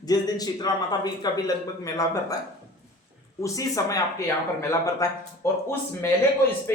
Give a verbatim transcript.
जिस दिन शीतला माता भी का भी लगभग मेला भरता है, उसी समय आपके यहाँ पर मेला भरता है और उस मेले को इस